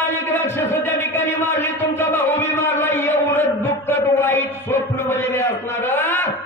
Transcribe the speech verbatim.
राक्षसाने मारली, तुमचा भाऊ बी मारला. एवढं दुःखद वाईट स्वप्न मध्ये असणार